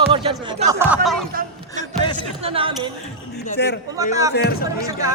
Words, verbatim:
Sir, sir, sir,